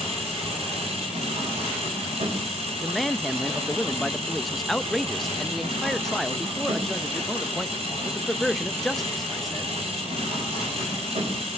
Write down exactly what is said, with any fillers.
The manhandling of the women by the police was outrageous, and the entire trial before a judge of your own appointment was a perversion of justice, I said.